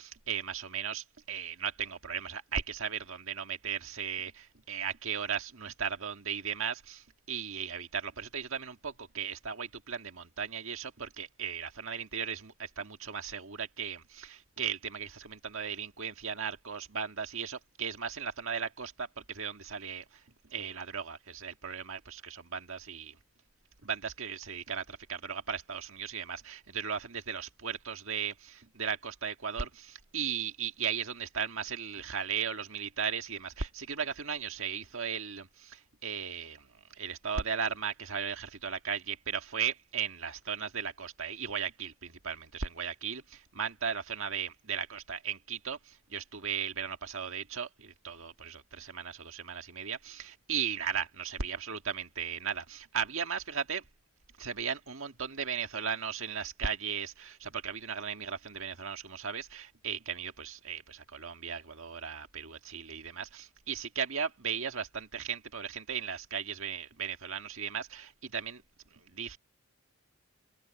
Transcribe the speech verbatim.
eh, más o menos eh, no tengo problemas. Hay que saber dónde no meterse, eh, a qué horas no estar dónde y demás, y evitarlo. Por eso te he dicho también un poco que está guay tu plan de montaña y eso, porque eh, la zona del interior es, está mucho más segura que, que el tema que estás comentando de delincuencia, narcos, bandas y eso, que es más en la zona de la costa, porque es de donde sale eh, la droga, que es el problema, pues que son bandas y... bandas que se dedican a traficar droga para Estados Unidos y demás. Entonces lo hacen desde los puertos de, de la costa de Ecuador y, y, y ahí es donde están más el jaleo, los militares y demás. Sí que es verdad que hace un año se hizo el... Eh, el estado de alarma, que salió el ejército a la calle, pero fue en las zonas de la costa, ¿eh? Y Guayaquil principalmente, o sea, en Guayaquil, Manta, la zona de, de la costa. En Quito, yo estuve el verano pasado, de hecho, y todo, por eso, tres semanas o dos semanas y media, y nada, no se veía absolutamente nada. Había más, fíjate, se veían un montón de venezolanos en las calles, o sea, porque ha habido una gran inmigración de venezolanos, como sabes, eh, que han ido pues, eh, pues a Colombia, a Ecuador, a Perú, a Chile y demás, y sí que había, veías bastante gente, pobre gente, en las calles venezolanos y demás, y también dice